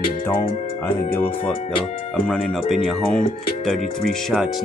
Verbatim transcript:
Dome, I don't give a fuck though. I'm running up in your home, thirty-three shots.